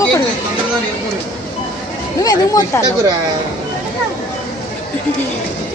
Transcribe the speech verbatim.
నువ్వు ఎందుకు మోస్తావు